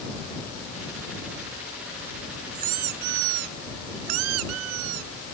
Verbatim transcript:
(no speech)